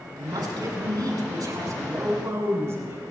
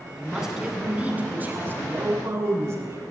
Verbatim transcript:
Must admit it has global music.